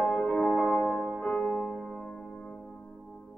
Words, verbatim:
(no speech)